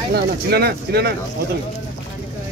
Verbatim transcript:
చిన్న చిన్న